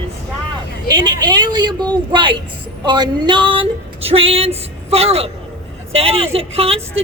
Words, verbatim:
Inalienable rights are non-transferable. That is a constitution.